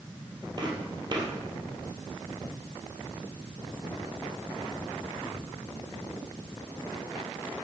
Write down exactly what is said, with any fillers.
(no speech)